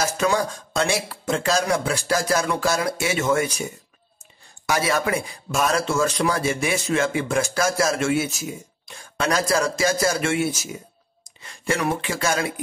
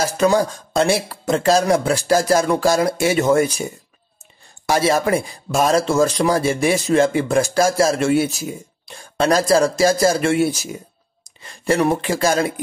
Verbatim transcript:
રાષ્ટ્રમાં અનેક પ્રકારના ભ્રષ્ટાચારનું કારણ એ જ હોય છે. આજે આપણે ભારત વર્ષમાં જે દેશવ્યાપી ભ્રષ્ટાચાર જોઈએ છીએ, અનાચાર અત્યાચાર જોઈએ છીએ, તેનું મુખ્ય કારણ